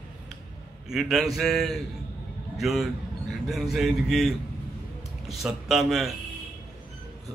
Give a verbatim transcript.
इस ढंग से जो जिस ढंग से इनकी सत्ता में